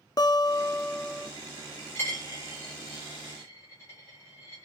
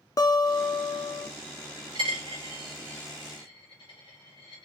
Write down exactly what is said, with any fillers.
(no speech)